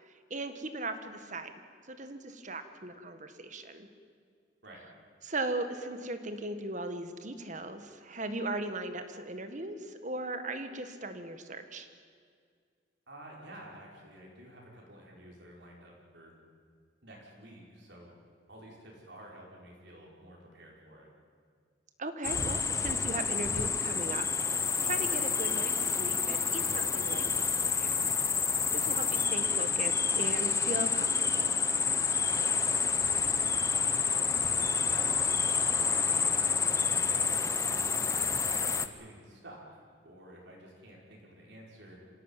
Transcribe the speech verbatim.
and keep it off to the side so it doesn't distract from the conversation. Right. So, since you're thinking through all these details, have you already lined up some interviews or are you just starting your search? Uh, yeah, actually, I do have a couple interviews that are lined up for next week. So all these tips are helping me feel more prepared for it. Okay, well, since you have interviews coming up, try to get a good night's sleep and eat something light beforehand. This will help you stay focused and feel comfortable. Now, if I end up getting stuck or if I just can't think of an answer,